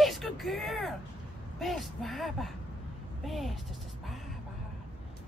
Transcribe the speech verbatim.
Best good girl. Best Baba. Bestestest Baba.